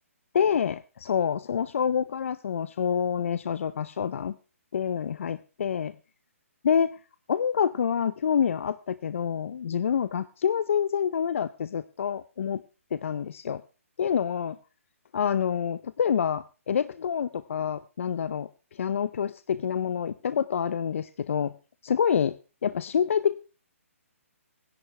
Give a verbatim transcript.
で、そう、その小ごからその少年少女合唱団っていうのに入って、で、音楽は興味はあったけど、自分は楽器は全然ダメだってずっと思ってたんですよ。っていうのは、あの、例えばエレクトーンとか、なんだろう、ピアノ教室的なもの行ったことあるんですけど、すごいやっぱ身体的